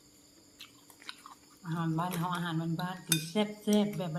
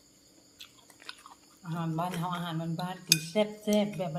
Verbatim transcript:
อาหารบ้านเขาอาหารบ้านๆกินแซ่บๆแบบ